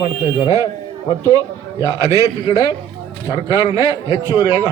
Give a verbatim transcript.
ಮಾಡ್ತಾ ಇದ್ದಾರೆ ಮತ್ತು ಅನೇಕ ಕಡೆ ಸರ್ಕಾರನೇ ಹೆಚ್ಚುವರಿಯಾಗಿ